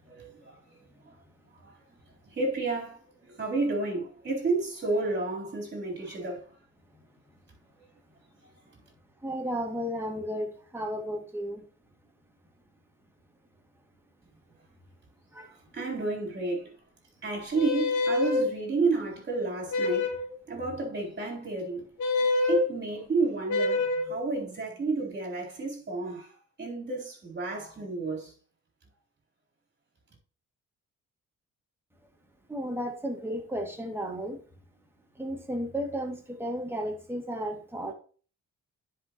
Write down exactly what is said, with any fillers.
Hey Priya, how are you doing? It's been so long since we met each other. Hi Rahul, I'm good. How about you? I'm doing great. Actually, I was reading an article last night about the Big Bang Theory. It made me wonder how exactly do galaxies form in this vast universe? Oh, that's a great question, Rahul. In simple terms, to tell, galaxies are thought